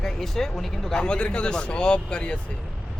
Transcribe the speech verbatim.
এসে উনি কিন্তু গাড়ি আমাদের কাছে সব গাড়ি আছে।